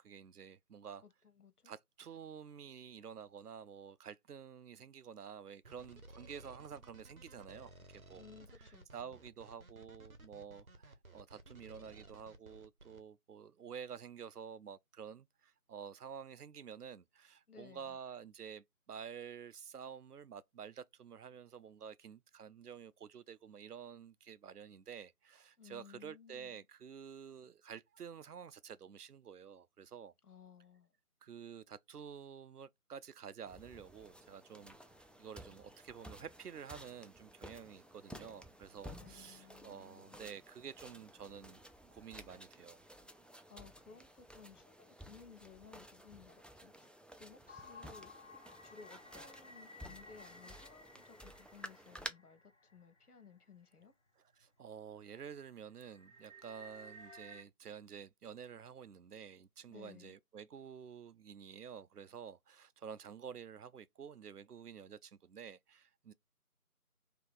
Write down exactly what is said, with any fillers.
그게 인제 뭔가 어떤 거죠? 다툼이 일어나거나 뭐 갈등이 생기거나 왜 그런 관계에서 항상 그런 게 생기잖아요. 이렇게 뭐 음 그쵸. 싸우기도 하고 뭐 어 다툼이 일어나기도 하고 또 뭐 오해가 생겨서 막 그런 어 상황이 생기면은 네. 뭔가 인제 말싸움을 막 말다툼을 하면서 뭔가 긴 감정이 고조되고 막 이런 게 마련인데 제가 그럴 음. 때 그 갈등 상황 자체가 너무 싫은 거예요. 그래서 어. 그 다툼을 까지 가지 않으려고 제가 좀 이거를 좀 어떻게 보면 회피를 하는 좀 경향이 있거든요. 그래서 음. 어 네 그게 좀 저는 고민이 많이 돼요. 아 그런 부분 고민될 만한 부분인 것 같아요. 그 혹시 주로 어떤 관계 아니면 상황적인 부분에서 좀 말다툼을 피하는 편이세요? 어 예를 들면은 약간 인제 제가 인제 연애를 하고 있는데 이 친구가 네. 인제 외국인이에요. 그래서 저랑 장거리를 하고 있고 인제 외국인 여자친구인데 인제